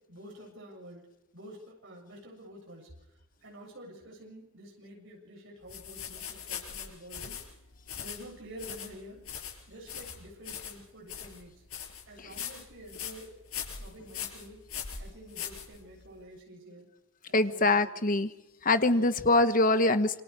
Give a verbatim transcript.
boast of the world, boast, uh, best of the both worlds. And also discussing this made me appreciate how both music and body. There is no clear winner here, just like different skills for different needs. As long as we enjoy shopping mindfully, I think this can make our lives easier. Exactly. I think this was really understandable.